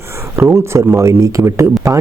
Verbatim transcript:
ரோஹித் சர்மாவை நீக்கிவிட்டு